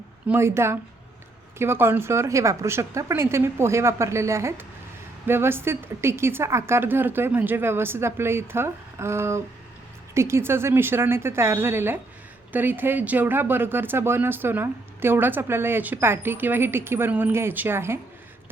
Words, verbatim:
मैदा किंवा कॉर्नफ्लोअर हे वापरू शकता, पण इथे मी पोहे वापरलेले आहेत. व्यवस्थित टिक्कीचा आकार धरतो आहे, म्हणजे व्यवस्थित आपलं इथं टिक्कीचं जे मिश्रण आहे ते तयार झालेलं आहे. तर इथे जेवढा बर्गरचा बन असतो ना तेवढाच आपल्याला याची पॅटी किंवा ही टिक्की बनवून घ्यायची आहे.